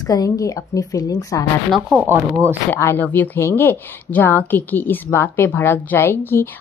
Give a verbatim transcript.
करेंगे अपनी फीलिंग्स आराधना को और वो उससे आई लव यू कहेंगे, जहाँ किकी इस बात पे भड़क जाएगी